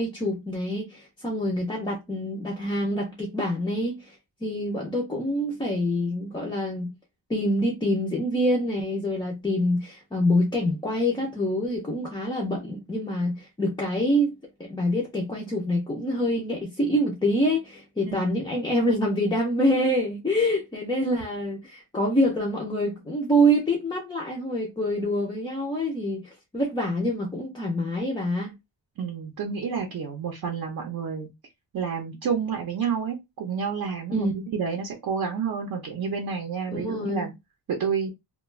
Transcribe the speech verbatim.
quay chụp này, xong rồi người ta đặt đặt hàng, đặt kịch bản này, thì bọn tôi cũng phải gọi là tìm đi tìm diễn viên này, rồi là tìm ờ, bối cảnh quay các thứ, thì cũng khá là bận. Nhưng mà được cái bà biết cái quay chụp này cũng hơi nghệ sĩ một tí ấy, thì toàn những anh em làm vì đam mê. Thế nên là có việc là mọi người cũng vui tít mắt lại, rồi cười đùa với nhau ấy, thì vất vả nhưng mà cũng thoải mái ấy bà. Ừ, tôi nghĩ là kiểu một phần là mọi người làm chung lại với nhau ấy, cùng nhau làm một Ừ, cái gì đấy nó sẽ cố gắng hơn. Còn kiểu như bên này nha, ví đúng dụ như rồi. là tụi tôi